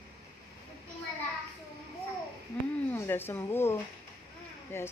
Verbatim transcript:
Kucing malah sembuh. Hmm, udah sembuh. Hmm. Ya,